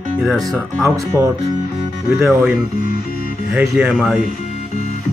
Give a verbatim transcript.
It has uh, aux port, video in H D M I,